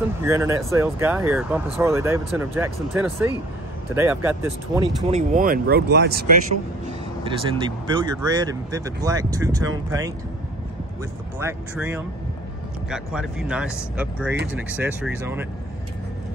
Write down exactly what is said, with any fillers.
Your internet sales guy here at Bumpus Harley Davidson of Jackson, Tennessee. Today I've got this twenty twenty-one Road Glide Special. It is in the billiard red and vivid black two-tone paint with the black trim. Got quite a few nice upgrades and accessories on it.